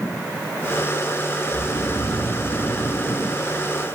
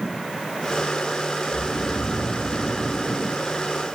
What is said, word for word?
(no speech)